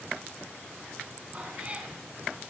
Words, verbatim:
(no speech)